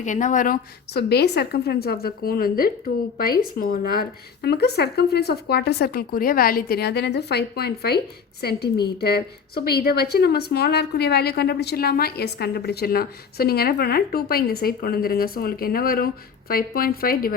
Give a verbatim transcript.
என்ன வரும்? So base circumference of the cone வந்து டூ பை ஸ்மால் ஆர். நமக்கு சர்க்கம்ஃபரன்ஸ் ஆஃப் குவார்ட்டர் சர்க்கிள்க்குரிய வேல்யூ தெரியும், அது என்னது five point five centimetre. So இப்போ இதை வச்சு நம்ம ஸ்மால் ஆர்க்குரிய வேல்யூ கண்டுபிடிச்சிடலாமா? எஸ், கண்டுபிடிச்சிடலாம். ஸோ நீங்கள் என்ன பண்ணால் டூ பை இந்த சைட் கொண்டு வந்துருங்க. ஸோ உங்களுக்கு என்ன வரும்? Five point five